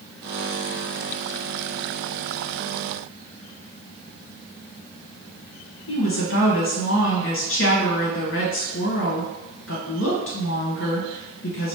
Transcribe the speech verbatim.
He was about as long as Chatterer the Red Squirrel, but looked longer because